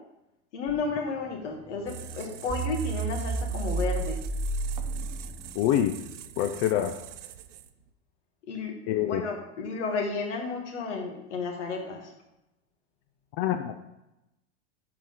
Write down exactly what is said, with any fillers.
Tiene un nombre muy bonito. Es, de, es pollo y tiene una salsa como verde. Uy, ¿cuál será? Y eh, bueno, y lo rellenan mucho en, en las arepas. Ah,